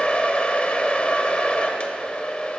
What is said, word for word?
(no speech)